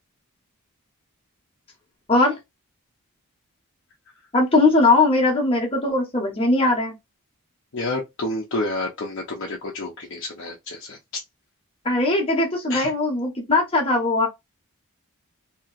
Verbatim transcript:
और अब तुम सुनाओ, मेरा तो मेरे को तो समझ में नहीं आ रहा है। यार तुम तो यार तुमने तो मेरे को जोक ही नहीं सुनाया अच्छे से। अरे तेरे तो सुनाए, वो वो कितना अच्छा था वो।